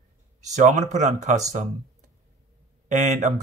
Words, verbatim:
So I'm going to put on custom, and I'm